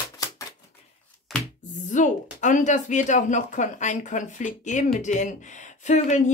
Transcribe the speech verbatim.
So, und das wird auch noch ein Konflikt geben mit den Vögeln hier.